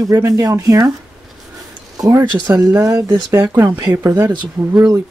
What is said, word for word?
Ribbon down here. Gorgeous. I love this background paper. That is really